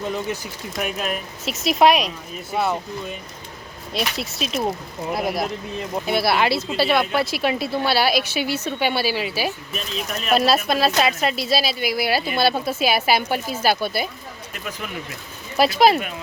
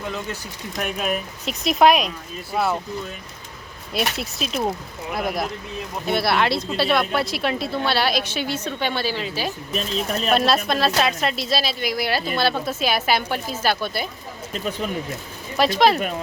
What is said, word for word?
लोगे sixty five का है. Sixty five. ये सिक्स्टी टू है. हे सिक्स्टी टू. हे बघा हे बघा अडीच फुटाच्या बाप्पाची कंठी तुम्हाला एकशे वीस रुपयामध्ये मिळते. पन्नास पन्नास साठ साठ डिझाईन आहेत वेगवेगळ्या. तुम्हाला फक्त सॅम्पल पीस दाखवतोय. ते पचपन रुपये. पचपन